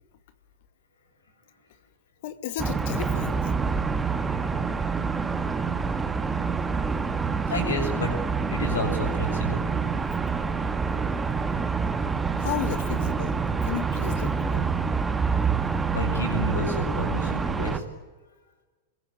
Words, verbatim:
Well, isn't it terrifying though? I guess, but it is also flexible. How is it flexible? Can you please elaborate? By giving us a permission to exist.